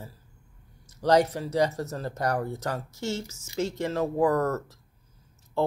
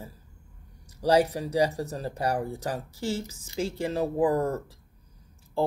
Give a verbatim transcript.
Life and death is in the power of your tongue. Keep speaking the word